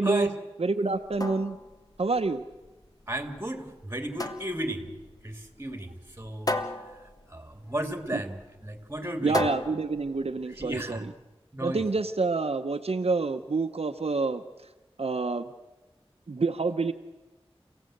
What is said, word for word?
Hi, Very good afternoon. How are you? I'm good. Very good evening. It's evening. So, uh, what's the plan? Like, what are we Yeah, doing? yeah. Good evening. Good evening. Sorry, Yeah, sorry. no Nothing. issue. Just uh, watching a book of uh, uh, Bi- how Billy